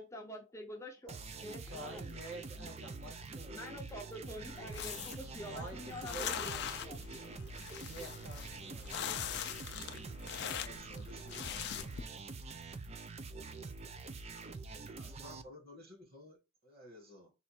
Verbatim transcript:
Então pode ser igual da show. Mas não falta, eu tô entendendo tudo aqui, ó. Vai melhorar من بالا دانش رو میخوای علیرضا